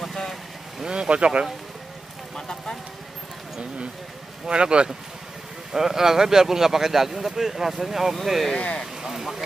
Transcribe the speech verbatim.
Hmm, kocok ya. Mantap kan? Hmm. Enak loh. Eh, rasanya biarpun nggak pakai daging tapi rasanya oke. Okay. Hmm.